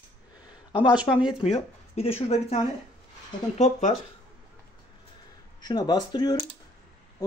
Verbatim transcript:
Ama açmam yetmiyor. Bir de şurada bir tane bakın top var. Şuna bastırıyorum.